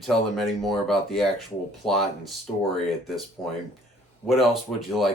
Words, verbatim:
tell them any more about the actual plot and story at this point. What else would you like